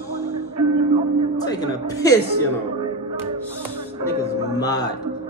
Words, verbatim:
Taking a piss, you know. Niggas mad.